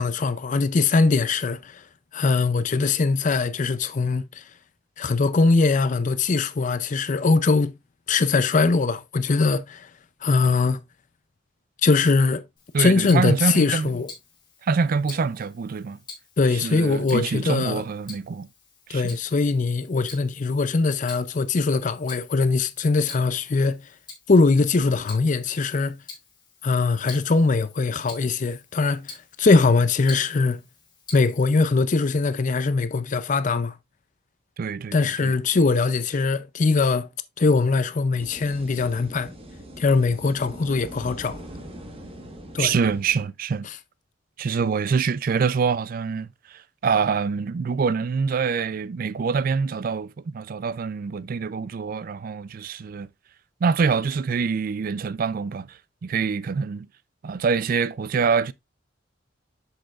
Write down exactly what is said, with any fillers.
的状况。而且第三点是，嗯，我觉得现在就是从很多工业呀、很多技术啊，其实欧洲是在衰落吧。我觉得，嗯，就是真对对，他很像正的技跟术，他好像跟不上脚步，对吗？就对，所以我是比我觉起中国得。和美国，对，所以你，我觉得你如果真的想要做技术的岗位，或者你真的想要学步入一个技术的行业，其实，嗯、还是中美会好一些。当然，最好嘛，其实是美国，因为很多技术现在肯定还是美国比较发达嘛。对对但对对，是据我了解，其实第一个对于我们来说，美签比较难办；第二，美国找工作也不好找。对，是是是。其实我也是觉觉得说，好像啊、如果能在美国那边找到啊找到份稳定的工作，然后就是那最好就是可以远程办公吧。你可以可能啊、在一些国家就